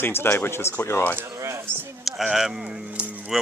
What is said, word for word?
Today, which has caught your eye? Um, well,